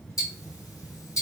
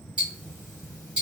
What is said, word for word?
(no speech)